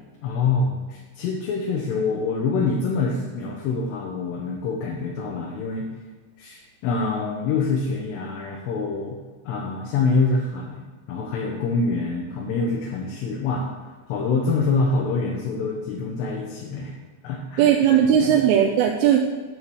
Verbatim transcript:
哦，其实确确实我，我如果你这么描述的话，我我能够感觉到了，因为，嗯、又是悬崖，然后啊、下面又是海，然后还有公园，旁边又是城市，哇，好多这么说的好多元素都集中在一起了。对，他们就是连着就